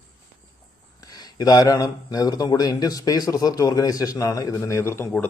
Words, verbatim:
ഇതാരാണ് നേതൃത്വം കൊടുത്തത്? ഇന്ത്യൻ സ്പേസ് റിസർച്ച് ഓർഗനൈസേഷനാണ് ഇതിന് നേതൃത്വം കൊടുത്തത്.